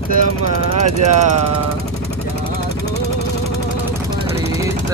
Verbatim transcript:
समाजा